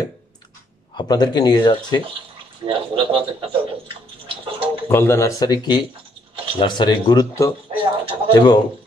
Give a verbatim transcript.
আপনাদেরকে নিয়ে যাচ্ছে গলদা নার্সারি কি, নার্সারির গুরুত্ব এবং